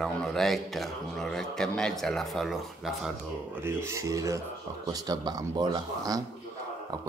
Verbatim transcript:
Un'oretta, un'oretta e mezza la farò, la farò riuscire a questa bambola, eh?